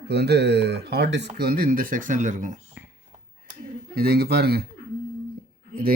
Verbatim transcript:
இது வந்து hard disk வந்து இந்த செக்ஷனில் இருக்கும். இது இங்கே பாருங்கள், இது